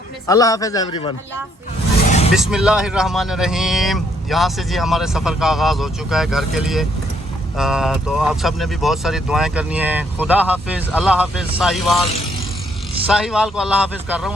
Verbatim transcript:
अल्लाह हाफिज़ एवरीवन। बिस्मिल्लाहिर्रहमानिर्रहीम। यहाँ से जी हमारे सफ़र का आगाज़ हो चुका है घर के लिए। आ, तो आप सब ने भी बहुत सारी दुआएं करनी है। खुदा हाफिज़, अल्लाह हाफिज़। साहिवाल साहिवाल को अल्लाह हाफिज़ कर रहा हूँ।